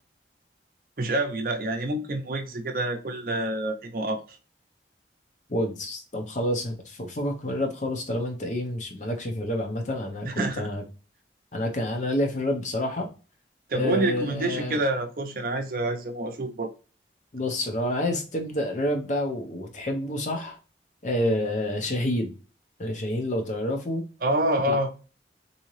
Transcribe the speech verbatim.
مش أوي لأ، يعني ممكن ويجز كده كل حين وآخر. وودز، طب خلاص ف- فكك من الراب خالص طالما انت ايه مش مالكش في الراب عامة. انا كنت انا انا كان انا ليا في الراب بصراحة. طب قول لي ريكومنديشن أه كده أخش، أنا عايز عايز أشوف برضه. بص، لو عايز تبدأ راب بقى و- وتحبه صح، أه شاهين. يعني شاهين لو تعرفه. آه لا، آه